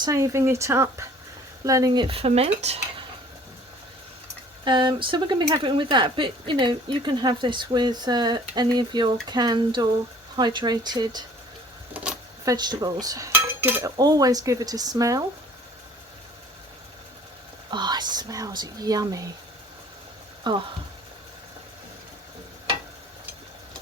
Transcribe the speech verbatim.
saving it up, letting it ferment. Um, so we're going to be having it with that, but you know, you can have this with uh, any of your canned or hydrated vegetables. Give it, always give it a smell. Oh, it smells yummy. Oh,